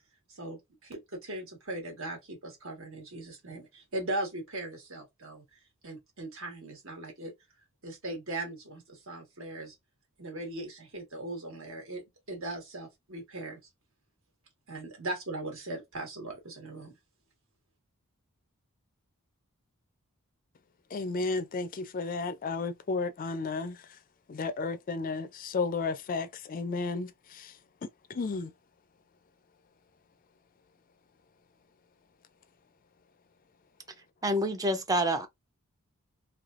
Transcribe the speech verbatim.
So keep, continue to pray that God keep us covered in Jesus' name. It does repair itself, though, in, in time. It's not like it, it stays damaged once the sun flares and the radiation hit the ozone layer. It, it does self-repairs. And that's what I would have said if Pastor Lloyd was in the room. Amen. Thank you for that uh, report on the, the earth and the solar effects. Amen. And we just got a